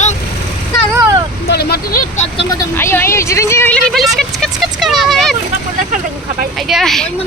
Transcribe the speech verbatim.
Taruh. Boleh mati ni kat sama dengan. Ayo ayo jering jering lagi balik sekat sekat sekat sekat. Ayo.